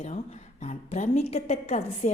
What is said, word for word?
நான் பிரமிக்கத்தக்க அதிசயம்